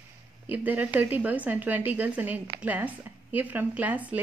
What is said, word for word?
If there are thirty boys and twenty girls in a class, if from class